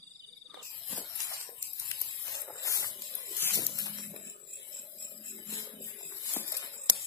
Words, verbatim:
(no speech)